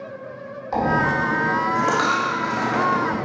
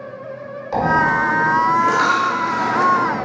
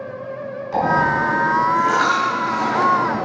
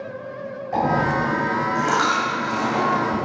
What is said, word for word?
(no speech)